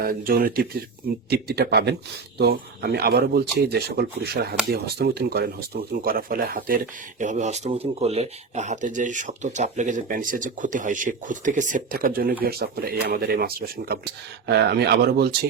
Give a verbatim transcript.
যৌন তৃপ্তি তৃপ্তিটা পাবেন। তো আমি আবারও বলছি, যে সকল পুরুষের হাত দিয়ে হস্তমৈথুন করেন, হস্তমৈথুন করার ফলে হাতের এভাবে হস্তমৈথুন করলে হাতে যে শক্ত চাপ লেগে যে পেনিসের যে ক্ষতি হয়, সেই ক্ষতি থেকে সেফ থাকার জন্য ভিউয়ার্স আপনারা এই আমাদের এই মাস্টারবেশন কাপ। আমি আবারও বলছি,